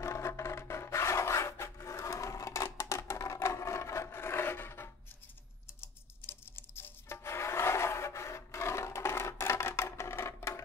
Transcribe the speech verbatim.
(no speech)